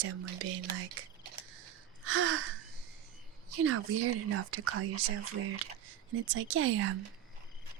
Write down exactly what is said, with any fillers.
them were being like, ah, you're not weird enough to call yourself weird. And it's like, yeah, I am.